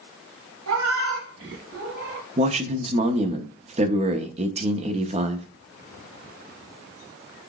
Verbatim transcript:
Washington's Monument, February eighteen eighty-five.